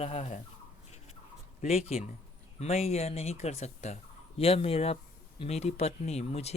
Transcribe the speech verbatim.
रहा है, लेकिन मैं यह नहीं कर सकता। यह मेरा मेरी पत्नी मुझे